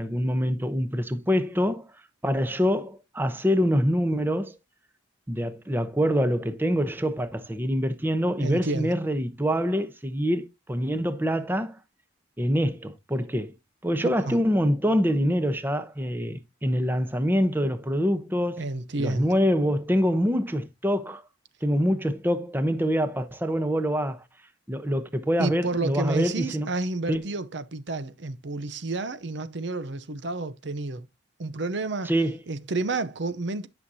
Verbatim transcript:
en algún momento un presupuesto para yo hacer unos números de, de acuerdo a lo que tengo yo para seguir invirtiendo y Entiendo. ver si me es redituable seguir poniendo plata en esto. ¿Por qué? Porque yo gasté un montón de dinero ya eh, en el lanzamiento de los productos, Entiendo. los nuevos, tengo mucho stock, tengo mucho stock, también te voy a pasar, bueno, vos lo vas a... Lo, lo que puedas y ver, por lo, lo que me decís, si no, has invertido sí. capital en publicidad y no has tenido los resultados obtenidos. Un problema sí. extremadamente